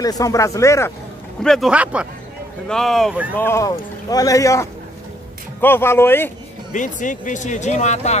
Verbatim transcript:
Seleção brasileira? Com medo do rapa? Novas, novas. Olha aí, ó. Qual o valor aí? vinte e cinco, vestidinho no ataque.